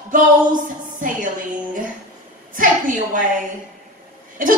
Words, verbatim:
goes sailing. Take me away.